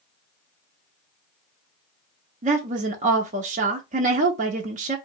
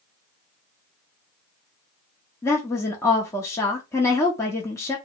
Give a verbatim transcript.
That was an awful shock, and I hope I didn't show